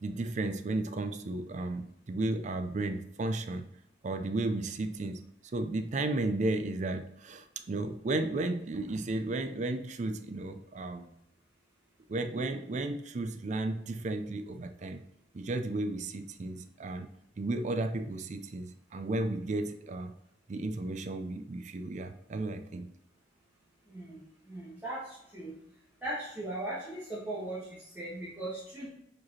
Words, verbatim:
the difference when it comes to um, the way our brain function or the way we see things. So the timing there is that, you know, when when you say when when truth, you know, um, when when when truth land differently over time, it's just the way we see things and the way other people see things, and when we get uh, the information we, we feel. Yeah, that's what I think. Mm, mm, that's true. That's true. I will actually support what you said because truth